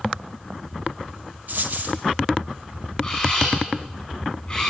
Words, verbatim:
(no speech)